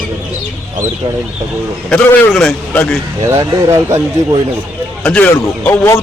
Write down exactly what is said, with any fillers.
അവർക്കാണ് എത്ര കോഴി കൊടുക്കണേ? ഏതാണ്ട് ഒരാൾക്ക് അഞ്ച് കോഴിനെ കൊടുക്കും. അഞ്ച് കോഴി കൊടുക്കും.